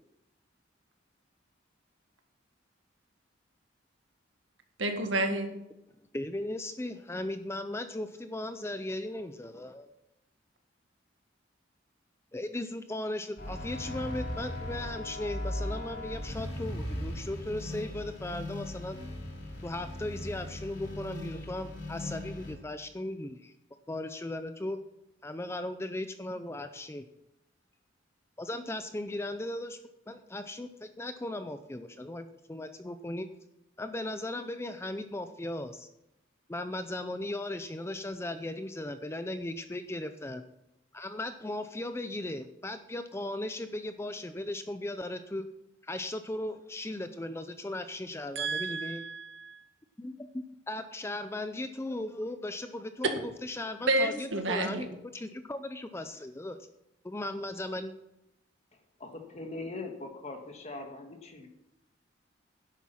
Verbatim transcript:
بگو وحید. ببین اسپی حمید محمد جفتی با هم زرگری نمیزدن، خیلی زود قانع شد. آخه یه چی من من به همچینه مثلا من میگم شاید تو بودی دکتر تو رو سیو بده فردا مثلا تو هفته ایزی افشین رو بکنم بیرون، تو هم عصبی بودی خشمگین بودی با خارج شدن تو، همه قرار بود ریج کنن رو افشین. بازم تصمیم گیرنده داداش من افشین فکر نکنم مافیا باشه، اگه خصومتی بکنی من به نظرم ببین حمید مافیاست، محمد زمانی یارش، اینا داشتن زرگری میزدن بلایندم یک به یک گرفتن، محمد مافیا بگیره بعد بیاد قانش بگه باشه ولش کن بیاد داره تو هشتا تو رو شیلدتو بندازه چون افشین شهرونده. میدونی اب شهروندی تو خب داشته به تو میگفته شهروند تارگت مرسی میکنه، همین تو وحید. چجوری کاورشو پس دادی داداش؟ تو محمد زمانی آخه پلیر با کارت شهروندی چی